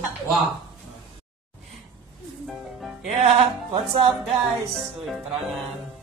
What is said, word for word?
Wow. Yeah, what's up guys? Uy, terangan.